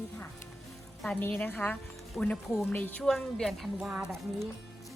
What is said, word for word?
นี่ค่ะตอนนี้นะคะอุณหภูมิในช่วงเดือนธันวาแบบนี้